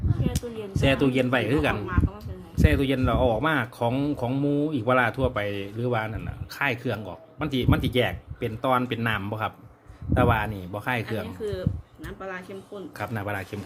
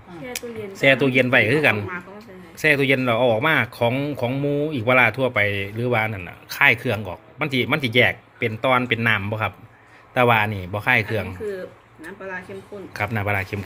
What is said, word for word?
แช่ตู้เย็นแช่ตู้เย็นไว้คือกันแช่ตู้เย็นเราเอาออกมาของของหมูอีกเวลาทั่วไปหรือว่านั่นน่ะค่ายเครื่องออกมันสิมันสิแยกเป็นตอนเป็นน้ำบ่ครับแต่ว่านี่บ่ค่ายเครื่องคือน้ำปลาเข้มข้นครับน้ำปลาเข้ม